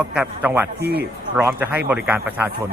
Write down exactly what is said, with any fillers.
กับจังหวัดที่พร้อมจะให้บริการประชาชน